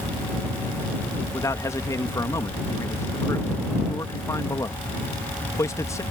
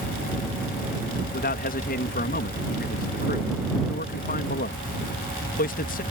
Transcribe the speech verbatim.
Without hesitating for a moment, we read it through. You are confined below. Hoisted six